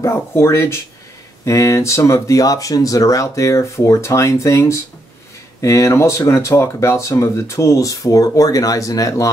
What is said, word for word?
about cordage and some of the options that are out there for tying things. And I'm also going to talk about some of the tools for organizing that line.